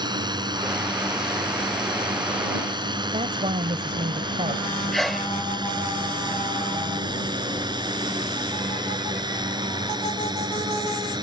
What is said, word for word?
That's why Missus Linda called.